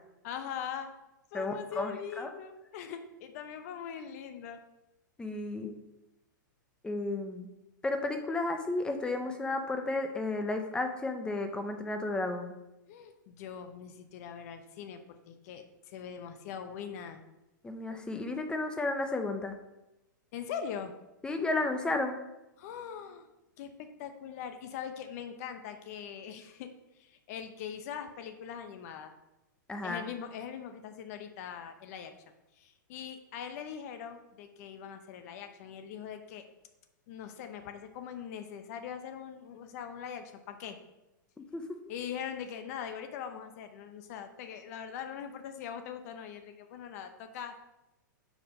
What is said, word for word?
Ajá, fue Somos demasiado cómicos. lindo. Y también fue muy lindo. Sí. Eh, pero películas así, estoy emocionada por ver eh, live action de Cómo entrenar a tu dragón. Yo necesito ir a ver al cine porque es que se ve demasiado buena. Dios mío, sí. ¿Y viste que anunciaron la segunda? ¿En serio? Sí, ya la anunciaron. ¡Ah! ¡Qué espectacular! Y sabe que me encanta que el que hizo las películas animadas es el mismo, Ajá. es el mismo que está haciendo ahorita el live action. Y a él le dijeron de que iban a hacer el live action y él dijo de que, no sé, me parece como innecesario hacer un, o sea, un live action, ¿para qué? Y dijeron de que nada, y ahorita lo vamos a hacer, ¿no? O sea, de que la verdad no nos importa si a vos te gusta o no, y él de que, bueno, nada, toca